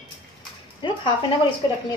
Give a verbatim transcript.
लोग half an hour इसको रखने